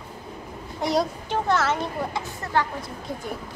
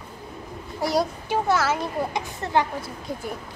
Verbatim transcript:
육조가 아니고 X라고 적혀져 있다.